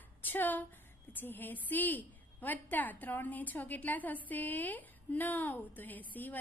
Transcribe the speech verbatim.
છ, પછી એસી વત્તા ત્રણ ને છ કેટલા થશે? નવ. તો એસી